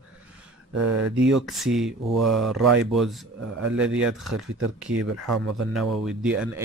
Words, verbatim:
ديوكسي هو الرايبوز الذي يدخل في تركيب الحامض النووي الدي ان اي